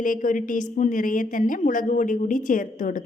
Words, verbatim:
ഇതിലേക്ക് ഒരു ടീസ്പൂൺ നിറയെ തന്നെ മുളക് പൊടി കൂടി ചേർത്ത് കൊടുക്കുക.